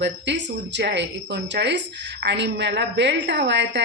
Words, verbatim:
बत्तीस, उंची आहे एकोणचाळीस आणि मला बेल्ट हवा आहे